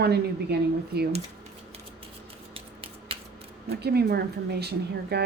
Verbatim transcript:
want a new beginning with you. Now give me more information here, guys.